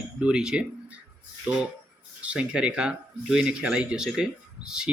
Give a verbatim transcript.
દોરી છે. તો સંખ્યા રેખા જોઈને ખ્યાલ આવી જશે કે સી